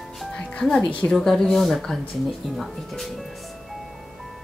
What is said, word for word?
はい、かなり広がるような感じに今いけています。